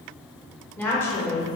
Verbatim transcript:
Naturally,